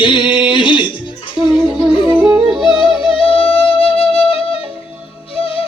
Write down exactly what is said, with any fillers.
Hey